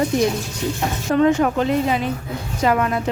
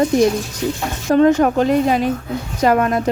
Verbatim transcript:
দিয়ে দিচ্ছি। তোমরা সকলেই জানি চা বানাতে